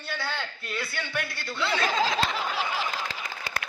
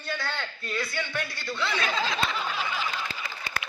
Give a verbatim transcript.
है कि Asian paint की दुकान है।